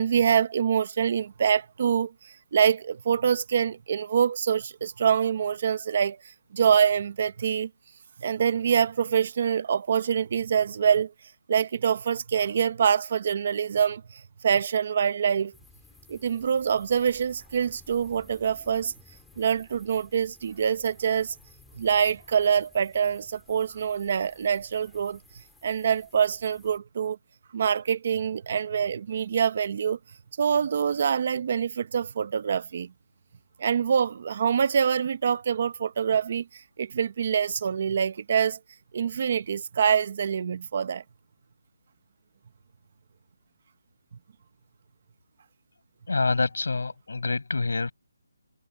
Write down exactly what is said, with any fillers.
we have emotional impact too. Like photos can invoke such strong emotions like joy, empathy. And then we have professional opportunities as well, like it offers career paths for journalism, fashion, wildlife. It improves observation skills too. Photographers learn to notice details such as light, color, patterns, supports no na- natural growth, and then personal growth too, marketing and ve- media value. So all those are like benefits of photography. And wo- how much ever we talk about photography, it will be less only. Like it has infinity. Sky is the limit for that. Uh, that's uh, great to hear.